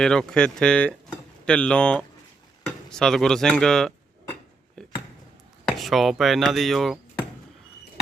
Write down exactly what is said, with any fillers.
ਰੁੱਖ ਇੱਥੇ ਢਿੱਲੋਂ ਸਤਿਗੁਰ ਸਿੰਘ ਸ਼ੌਪ ਹੈ ਇਹਨਾਂ ਦੀ, ਜੋ